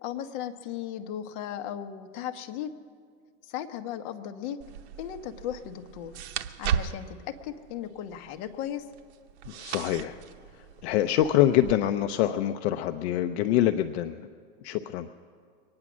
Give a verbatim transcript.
أو مثلا في دوخة أو تعب شديد، ساعتها بقى الأفضل ليك إن أنت تروح لدكتور علشان تتأكد إن كل حاجة كويسة. صحيح. الحقيقة شكرا جدا على النصائح والمقترحات دي، جميلة جدا. شكرا.